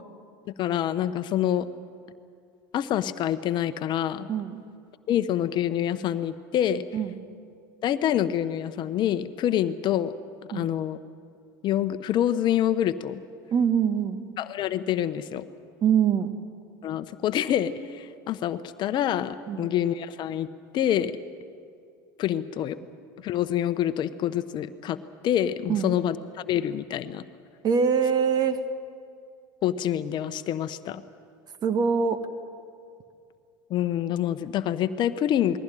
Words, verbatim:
だからなんかその朝しか空いてないから、うん、いいその牛乳屋さんに行って、うん、大体の牛乳屋さんにプリンとあのヨーグフローズンヨーグルトが売られてるんですよ。うんうん、だからそこで朝起きたらもう牛乳屋さん行ってプリンとフローズンヨーグルトいっこずつ買って、うん、もうその場で食べるみたいな。えー、ホーチミンではしてました。すごい。うん、だ、まあ、だから絶対プリン